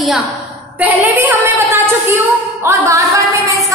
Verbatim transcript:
पहले भी हम मैं बता चुकी हूँ और बार बार में मैं